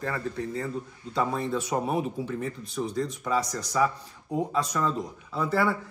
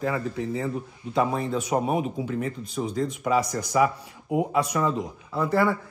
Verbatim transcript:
perna dependendo do tamanho da sua mão, do comprimento dos seus dedos para acessar o acionador. A lanterna